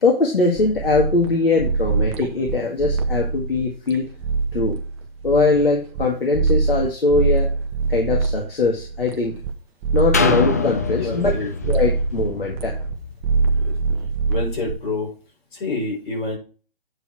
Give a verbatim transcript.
Purpose doesn't have to be a dramatic. It have- just have to be feel true. While like confidence is also a kind of success, I think. Not loud confidence, but right movement. Well said, bro. See, even